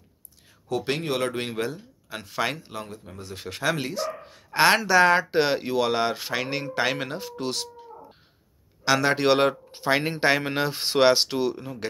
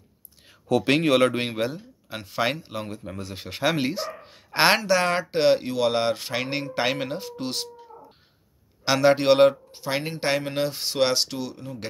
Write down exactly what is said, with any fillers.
Hoping you all are doing well and fine along with members of your families, and that uh, you all are finding time enough to and that you all are finding time enough so as to you know get